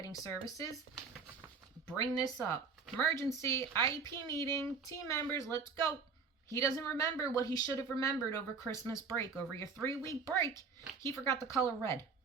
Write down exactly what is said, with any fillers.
services, bring this up. Emergency, I E P meeting, team members, let's go. He doesn't remember what he should have remembered over Christmas break. Over your three-week break, he forgot the color red.